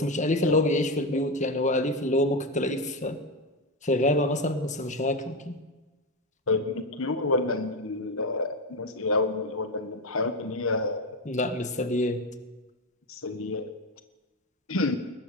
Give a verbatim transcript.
مش أليف اللي هو بيعيش في البيوت، يعني هو أليف اللي هو ممكن تلاقيه في في غابة مثلا بس مش هياكلك يعني. طيب من الطيور ولا من ال- الناس إيه، أو من- ولا من الحيوانات اللي هي لا مش ثدييات. الثدييات؟